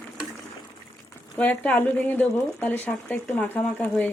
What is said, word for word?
কয়েকটা আলু ভেঙে দেবো, তাহলে শাকটা একটু মাখা মাখা হয়ে